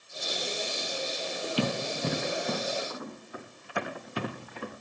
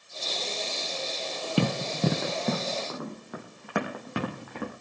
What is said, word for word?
(no speech)